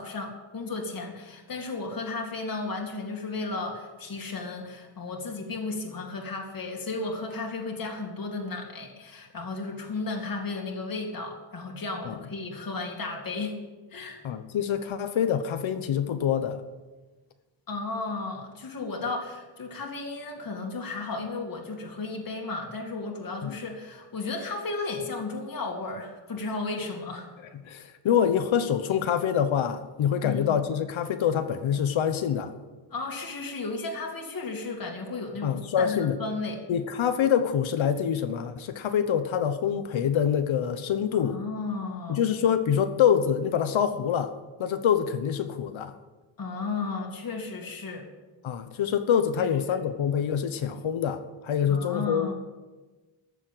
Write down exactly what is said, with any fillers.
上工作前，但是我喝咖啡呢，完全就是为了提神。嗯，我自己并不喜欢喝咖啡，所以我喝咖啡会加很多的奶，然后就是冲淡咖啡的那个味道，然后这样我就可以喝完一大杯。啊，其实咖啡的咖啡因其实不多的。哦，就是我倒就是咖啡因可能就还好，因为我就只喝一杯嘛，但是我主要就是我觉得咖啡有点像中药味儿，不知道为什么。如果你喝手冲咖啡的话，你会感觉到其实咖啡豆它本身是酸性的。啊，是是是，有一些咖啡确实是感觉会有那啊，种淡淡的酸性的。酸味。你咖啡的苦是来自于什么？是咖啡豆它的烘焙的那个深度。也就哦，是说，比如说豆子，你把它烧糊了，那这豆子肯定是苦的。哦，确实是。啊。就是说豆子它有三种烘焙，一个是浅烘的，还有一个是中烘，哦